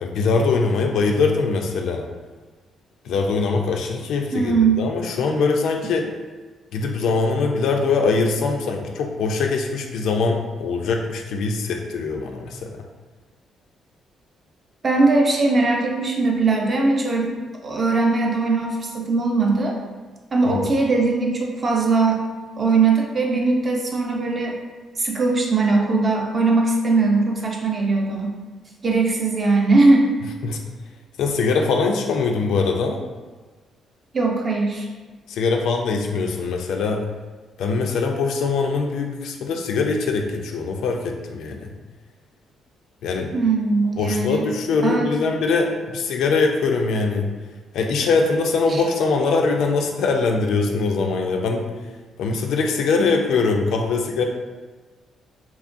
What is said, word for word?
Ya bilardo oynamaya bayılırdım mesela. Bilardo oynamak aşırı Hı keyifli hı. gelirdi ama şu an böyle sanki gidip zamanımı bilardoya ayırsam sanki çok boşa geçmiş bir zaman olacakmış gibi hissettiriyor bana mesela. Ben de bir şey merak etmişim bilardoya ama hiç öyle öğrenme ya da oynama fırsatım olmadı. Ama Hı. okey dediğim gibi çok fazla oynadık ve bir müddet sonra böyle sıkılmıştım. Hani okulda oynamak istemiyordum. Çok saçma geliyordu. Gereksiz yani. Sen sigara falan içiyor muydun bu arada? Yok, hayır. Sigara falan da içmiyorsun mesela. Ben mesela boş zamanımın büyük bir kısmı da sigara içerek geçiyor. Onu fark ettim yani. Yani Hmm, boşluğa yani düşüyorum evet. birdenbire bir sigara yakıyorum yani. Yani iş hayatında sen o boş zamanları harbiden nasıl değerlendiriyorsun o zaman ya? Ben, ben mesela direkt sigara yakıyorum. Kahve sigara.